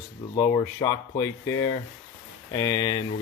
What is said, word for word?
The lower shock plate there, and we're